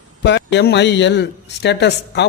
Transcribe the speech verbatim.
இப்போ MIL status of